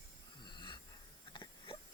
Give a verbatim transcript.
(no speech)